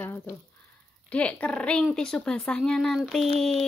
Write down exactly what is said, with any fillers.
Tuh, Dek, kering tisu basahnya nanti.